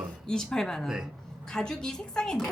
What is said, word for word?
이십팔만 원. 네. 가죽이 색상이